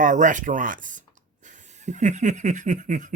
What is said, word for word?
our restaurants.